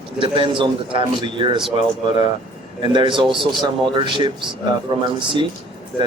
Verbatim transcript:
Depends on the time of the year as well, but uh, and there's also some other ships uh, from M S C